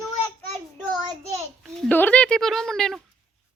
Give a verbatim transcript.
ਡੋਰ ਦੇਤੀ ਪਰ ਉਹ ਮੁੰਡੇ ਨੂੰ